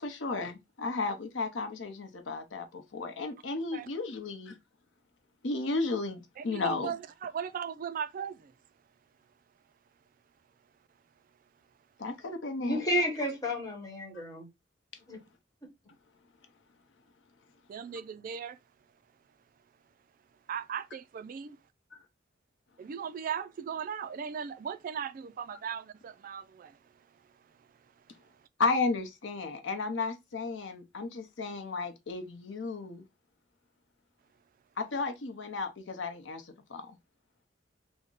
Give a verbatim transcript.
For sure. I have. We've had conversations about that before. And and he okay. usually, he usually, Maybe you know. What if I was with my cousins? That could have been there. You can't control no man, girl. Them niggas there. I, I think for me, if you're going to be out, you're going out. It ain't nothing. What can I do if I'm a thousand something miles away? I understand. And I'm not saying, I'm just saying, like, if you, I feel like he went out because I didn't answer the phone.